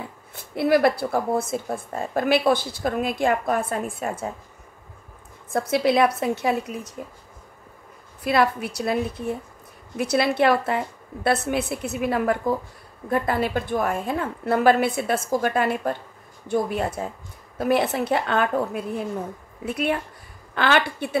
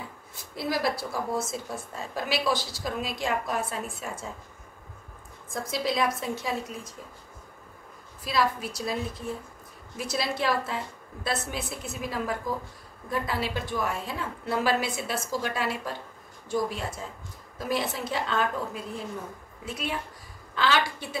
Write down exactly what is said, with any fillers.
इनमें बच्चों का बहुत सिर फंसता है, पर मैं कोशिश करूँगी कि आपको आसानी से आ जाए। सबसे पहले आप संख्या लिख लीजिए, फिर आप विचलन लिखिए। विचलन क्या होता है? दस में से किसी भी नंबर को घटाने पर जो आए, है ना, नंबर में से दस को घटाने पर जो भी आ जाए। तो मैं संख्या आठ और मेरी है नौ लिख लिया। आठ कितने